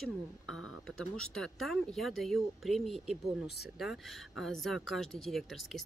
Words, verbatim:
Почему? А, потому что там я даю премии и бонусы, да, за каждый директорский